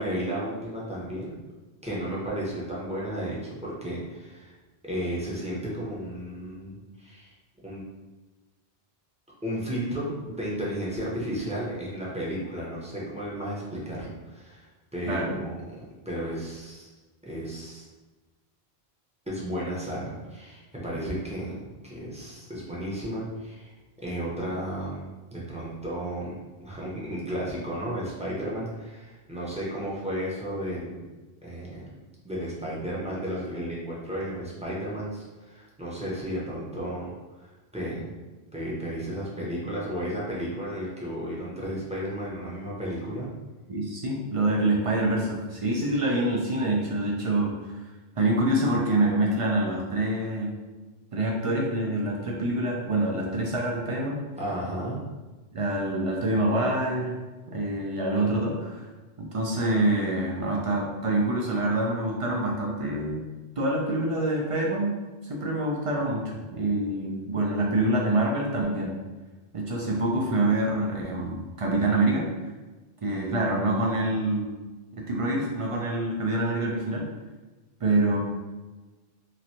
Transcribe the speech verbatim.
Me vi la última también, que no me pareció tan buena de hecho, porque eh, se siente como un, un, un filtro de inteligencia artificial en la película. No sé cómo más explicarlo, Claro. pero, pero es, es, es buena saga. Me parece que, que es, es buenísima. Eh, otra, de pronto, un clásico, ¿no? Spider-Man. No sé cómo fue eso del, eh, del Spider-Man, de los- del encuentro de los Spider-Mans. No sé si de pronto te, te, te viste esas películas o esa película en la que hubieron tres Spider-Man en una misma película. Sí, sí, sí, lo del Spider-Verse. Sí, sí, sí, la vi en el cine, de hecho. De hecho, está bien curioso porque me- mezclan a los tres, tres actores de las tres películas, bueno, las tres sagas de Spider-Man, Ajá. al, al Tobey Maguire eh, y a los otros dos. Entonces, no, está, está bien curioso, la verdad me gustaron bastante todas las películas de Spider-Man, siempre me gustaron mucho. Y bueno, las películas de Marvel también. De hecho, hace poco fui a ver em, Capitán América, que claro, no con el Steve Rogers, no con el Capitán América original, pero